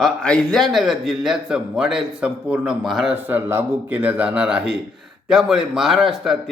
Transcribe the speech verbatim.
अहिल्यानगर जिल्ह्याचं मॉडेल संपूर्ण महाराष्ट्रात लागू केलं जाणार आहे. त्यामुळे महाराष्ट्रातील